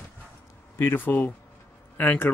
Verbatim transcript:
Beautiful anchor